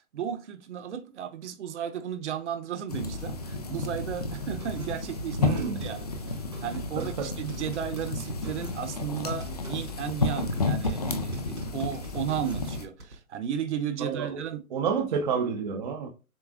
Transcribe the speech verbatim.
Doğu kültürünü alıp abi biz uzayda bunu canlandıralım demişler. Uzayda gerçekleştirildi yani. Yani oradaki işte Jedi'ların, Sith'lerin aslında Yin and Yang, yani o onu anlatıyor. Yani yeri geliyor Jedi'ların... Ona mı tekabül ediyor? Aa.